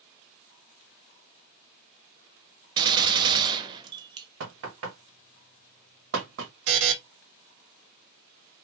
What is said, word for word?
(no speech)